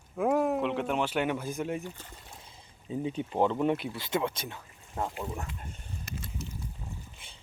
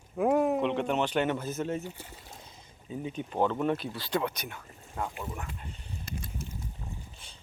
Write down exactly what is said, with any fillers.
কলকাতার মশলা এনে ভাজি চলে আসছে। এমনি কি পড়বো না কি বুঝতে পারছি না। না পড়বো না।